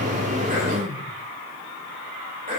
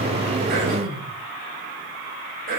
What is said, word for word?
(no speech)